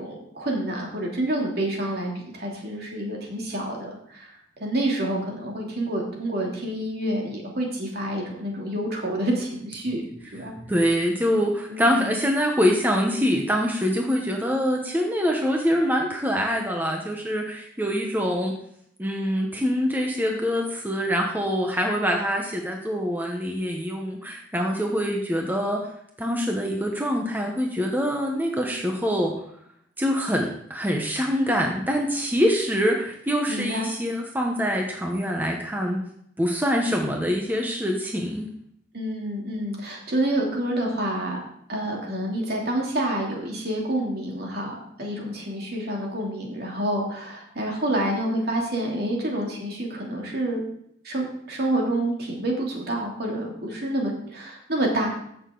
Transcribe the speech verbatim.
困难或者真正的悲伤来比，它其实是一个挺小的。但那时候可能会听过通过听音乐也会激发一种那种忧愁的情绪，是吧？对，就当时现在回想起当时就会觉得，其实那个时候其实蛮可爱的了，就是有一种，嗯，听这些歌词，然后还会把它写在作文里引用，然后就会觉得当时的一个状态，会觉得那个时候就很很伤感，但其实又是一明白。些放在长远来看不算什么的一些事情。嗯嗯，就那个歌儿的话，呃，可能你在当下有一些共鸣哈，呃，一种情绪上的共鸣，然后但是后来呢，会发现，诶，这种情绪可能是生生活中挺微不足道，或者不是那么那么大。